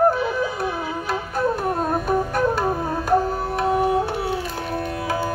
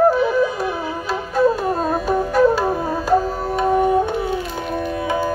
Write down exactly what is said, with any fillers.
(no speech)